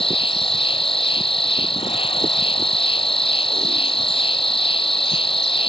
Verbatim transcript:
(no speech)